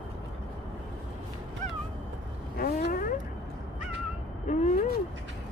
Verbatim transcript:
อืมอืม